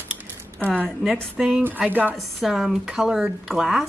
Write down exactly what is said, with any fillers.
Uh, next thing, I got some colored glass.